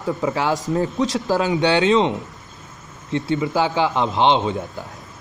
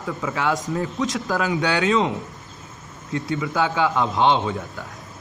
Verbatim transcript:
प्रकाश में कुछ तरंगदैर्घ्यों की तीव्रता का अभाव हो जाता है।